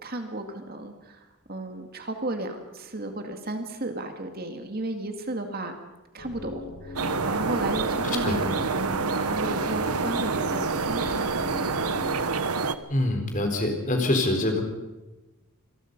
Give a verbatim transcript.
看过可能，嗯，超过两次或者三次吧，这个电影。因为一次的话看不懂，然后后来又去看电影的时候，就又关了这个听力。嗯，了解。那确实这个